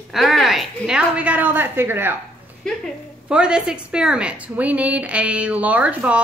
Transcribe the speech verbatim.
All right, now that we got all that figured out, for this experiment, we need a large ball